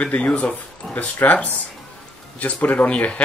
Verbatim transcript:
With the use of the straps, just put it on your head.